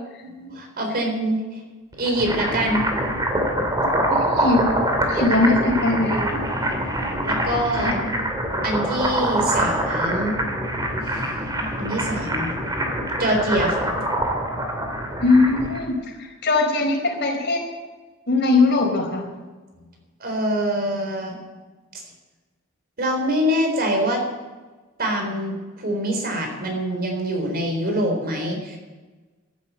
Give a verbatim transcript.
เอาเป็นอียิปต์ละกันอียิปต์อียิปต์เราไม่เคยไปเลยแล้วก็อันที่สามอันที่สามจอร์เจียค่ะอืมจอร์เจียนี่เป็นประเทศในยุโรปเหรอคะเออเราไม่แน่ใจว่าตามภูมิศาสตร์มันยังอยู่ในยุโรปไหม